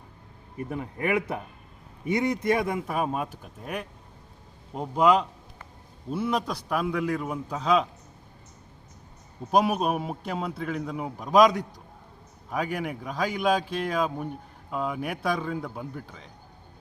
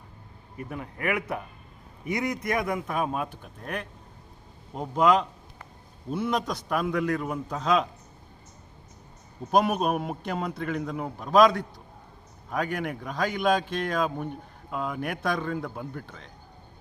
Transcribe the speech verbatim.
ಇದನ್ನು ಹೇಳ್ತಾ ಈ ರೀತಿಯಾದಂತಹ ಮಾತುಕತೆ ಒಬ್ಬ ಉನ್ನತ ಸ್ಥಾನದಲ್ಲಿರುವಂತಹ ಉಪಮು ಮುಖ್ಯಮಂತ್ರಿಗಳಿಂದನೂ ಬರಬಾರ್ದಿತ್ತು. ಹಾಗೆಯೇ ಗೃಹ ಇಲಾಖೆಯ ಮುಂಜ್ ನೇತಾರರಿಂದ ಬಂದುಬಿಟ್ರೆ